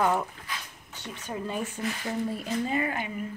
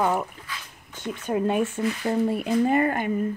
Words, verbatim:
Oh, keeps her nice and firmly in there. I'm